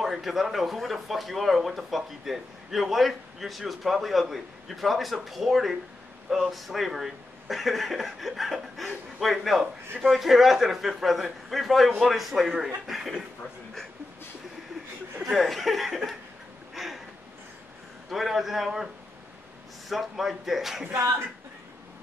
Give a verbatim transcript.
Because I don't know who the fuck you are or what the fuck you did. Your wife, you, she was probably ugly. You probably supported uh, slavery. Wait, no. You probably came after the fifth president. But you probably wanted slavery. Okay. Dwight Eisenhower, suck my dick. Stop.